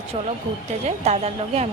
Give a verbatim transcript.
চলো ঘুরতে যাই দাদার লগে। আমি